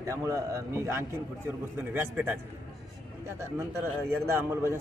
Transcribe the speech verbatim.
त्यामुळं मी आणखीन खुर्चीवर बसलो नाही व्यासपीठाचे. आता नंतर एकदा अंमलबजावणी